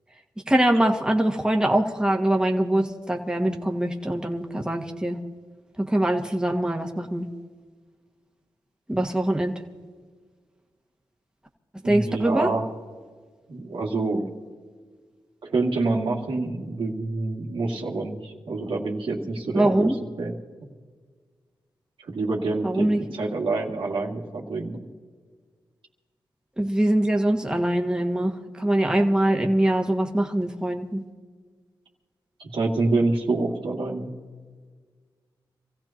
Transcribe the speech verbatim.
Ich kann ja mal f andere Freunde auch fragen über meinen Geburtstag, wer mitkommen möchte und dann ka sage ich dir. Dann können wir alle zusammen mal was machen. Übers Wochenend. Was denkst du darüber? Ja, also könnte man machen, m muss aber nicht. Also, da bin ich jetzt nicht so der Warum? große Fan von. Ich würde lieber gerne mit Warum dir die nicht? Zeit allein alleine verbringen. Wir sind ja sonst alleine immer. Kann man ja einmal im Jahr so was machen mit Freunden. Zurzeit sind wir nicht so oft alleine.